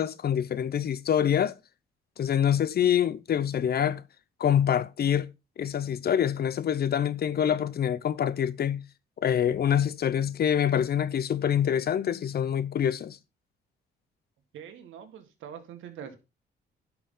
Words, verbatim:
con diferentes historias. Entonces, no sé si te gustaría compartir esas historias. Con eso, pues yo también tengo la oportunidad de compartirte eh, unas historias que me parecen aquí súper interesantes y son muy curiosas. Ok, no, pues está bastante interesante.